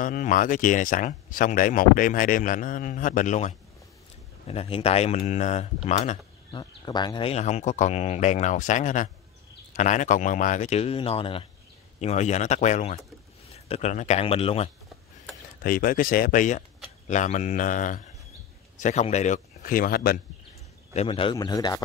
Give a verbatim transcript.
mở cái chìa này sẵn, xong để một đêm hai đêm là nó hết bình luôn rồi. Đây nè, hiện tại mình mở nè, đó, các bạn thấy là không có còn đèn nào sáng hết ha. Hồi nãy nó còn mờ mờ cái chữ no này nè, nhưng mà bây giờ nó tắt queo luôn rồi, tức là nó cạn bình luôn rồi. Thì với cái xe ép pê á là mình sẽ không đề được khi mà hết bình. Để mình thử mình thử đạp